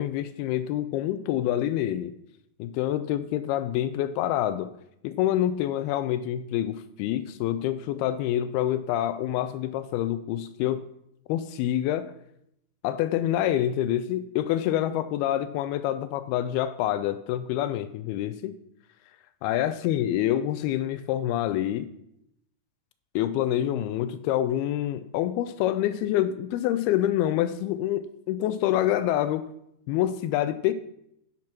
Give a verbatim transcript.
investimento como um todo ali nele. Então eu tenho que entrar bem preparado. E como eu não tenho realmente um emprego fixo, eu tenho que juntar dinheiro para aguentar o máximo de parcela do curso que eu consiga até terminar ele, entendeu? Eu quero chegar na faculdade com a metade da faculdade já paga, tranquilamente, entendeu? Aí assim, eu conseguindo me formar ali, eu planejo muito ter algum, algum consultório, nem que seja, não precisa ser grande não, mas um, um consultório agradável, numa cidade pequena